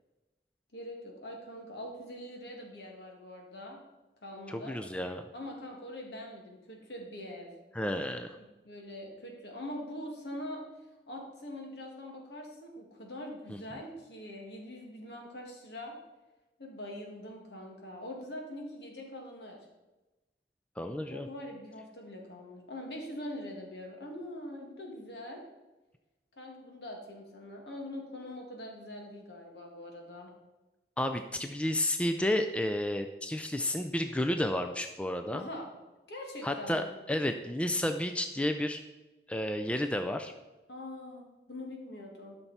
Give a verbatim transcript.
Gerek yok. Ay kanka altı yüz elli liraya da bir yer var bu arada. Çok Kalmalı. ucuz ya. Ama kanka orayı beğenmedim. Kötü bir ev. He. Böyle kötü. Ama bu sana attığım hani birazdan bakarsın o kadar Hı hı. güzel ki. yedi yüz bilmem kaç lira. Ve bayıldım kanka. Orada zaten iki gece kalınır. Kalınır Orada canım. var ya bir hafta bile kalınır. Anam beş yüz on liraya da bir yer var. Ana bu da güzel. Kanka bunu da atayım sana. Ama bunun konumu o kadar güzel değil galiba bu arada. Abi Tbilisi'de e, Tiflis'in bir gölü de varmış bu arada. Oha. Gerçekten Hatta mi? evet Lisa Beach diye bir e, yeri de var. Aa, bunu bilmiyordum.